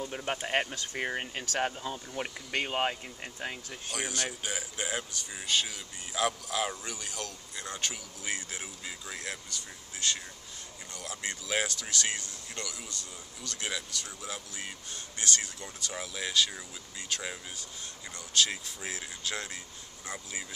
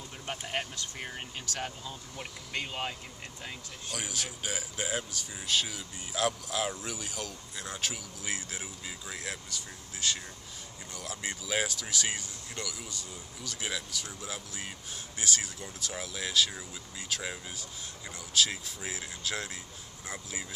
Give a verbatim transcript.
A little bit about the atmosphere in, inside the hump and what it could be like and, and things that you oh, yes, maybe. The, the atmosphere should be. I, I really hope and I truly believe that it would be a great atmosphere this year. You know, I mean, the last three seasons, you know, it was a it was a good atmosphere, but I believe this season going into our last year with me, Travis, you know, Chick, Fred, and Johnny, and I believe it